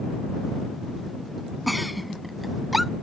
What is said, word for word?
(no speech)